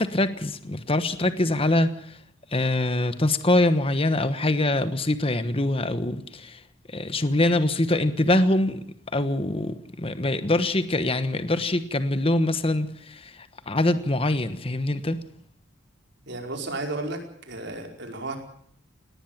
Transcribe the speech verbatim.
تركز ما بتعرفش تركز على آه، تاسكاية معينة أو حاجة بسيطة يعملوها أو آه، شغلانة بسيطة انتباههم أو ما ما يقدرش يك- يعني ما يقدرش يكمل لهم مثلا عدد معين. فاهمني انت؟ يعني بص انا عايز اقول لك آه، اللي هو